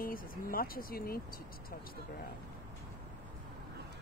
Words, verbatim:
As much as you need to to touch the ground.